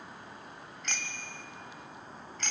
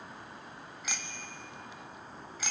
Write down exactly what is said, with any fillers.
(no speech)